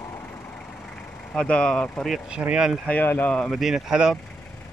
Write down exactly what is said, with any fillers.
هذا طريق شريان الحياة لمدينة حلب.